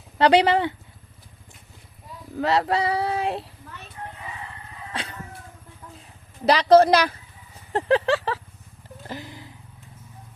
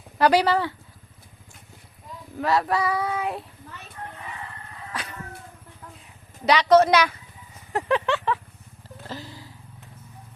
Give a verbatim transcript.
Bye-bye, Mama. Bye-bye. Dako na.